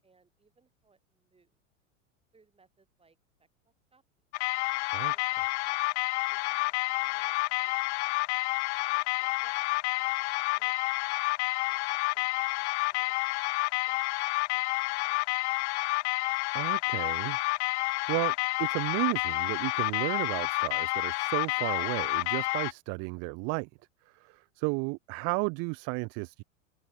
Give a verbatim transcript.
and even how it moves through methods like spectroscopy. And Okay. also, they can watch stellar and like reflect actual supernova, and it helps researchers to learn about different phases in a star's life cycle. Okay. Well, it's amazing that we can learn about stars that are so far away just by studying their light. So, how do scientists